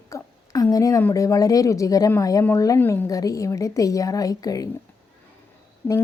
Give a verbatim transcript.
അങ്ങനെ നമ്മുടെ വളരെ രുചികരമായ മുള്ളൻ മീൻകറി ഇവിടെ തയ്യാറായി കഴിഞ്ഞു.